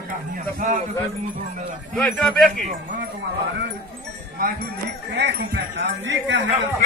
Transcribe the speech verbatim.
Dois, tem uma bem aqui. Mas o Nick quer completar, o Nick quer